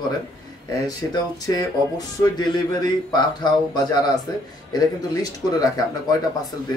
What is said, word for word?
করেন সেটা হচ্ছে অবশ্যই ডেলিভারি পাঠাও বা যারা আছে এরা কিন্তু লিস্ট করে রাখে আপনার কয়টা পার্সেল